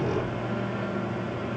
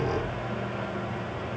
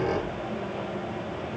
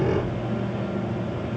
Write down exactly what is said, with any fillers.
(no speech)